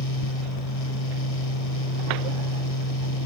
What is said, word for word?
(no speech)